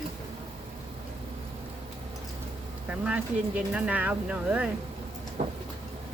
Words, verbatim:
แต่มาซีนเย็นหนาวๆพี่น้องเอ้ย